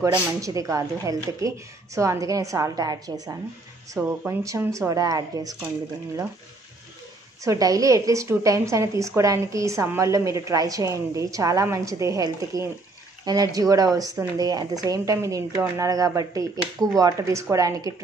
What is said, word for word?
కూడా మంచిది కాదు హెల్త్కి. సో అందుకే నేను సాల్ట్ యాడ్ చేశాను. సో కొంచెం సోడా యాడ్ చేసుకోండి దీనిలో. So daily at least two times అయినా తీసుకోవడానికి ఈ సమ్మర్లో మీరు ట్రై చేయండి. చాలా మంచిది హెల్త్కి, ఎనర్జీ కూడా వస్తుంది. అట్ ద సేమ్ టైం మీరు ఇంట్లో ఉన్నారు కాబట్టి ఎక్కువ వాటర్ తీసుకోవడానికి